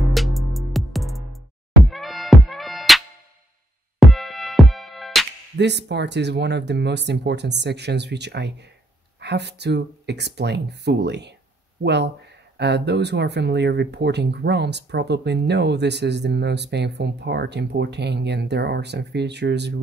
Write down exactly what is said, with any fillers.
This part is one of the most important sections which I have to explain fully. Well, uh, those who are familiar with porting ROMs probably know this is the most painful part in porting, and there are some features